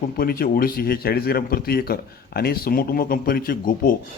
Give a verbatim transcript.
कंपनीचे ओडिसी हे चाळीस ग्रॅम प्रति एकर आणि सुमोटोमो कंपनीचे गोपो